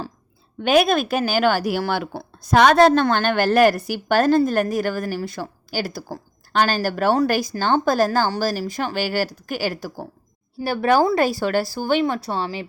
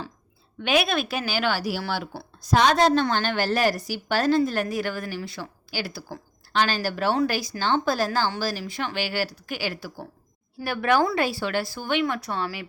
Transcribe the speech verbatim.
வேக வைக்க நேரம் அதிகமாக இருக்கும். சாதாரணமான வெள்ளை அரிசி பதினஞ்சுலேருந்து இருபது நிமிஷம் எடுத்துக்கும். ஆனால் இந்த ப்ரௌன் ரைஸ் நாற்பதுலேருந்து ஐம்பது நிமிஷம் வேகிறதுக்கு எடுத்துக்கும். இந்த ப்ரௌன் ரைஸோட சுவை மற்றும் அமைப்பு